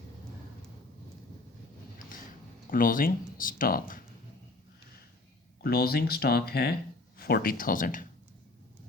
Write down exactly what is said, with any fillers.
Closing stock closing stock है forty thousand.